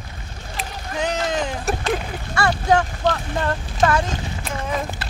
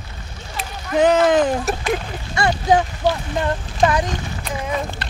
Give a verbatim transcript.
Hey, I don't want nobody else.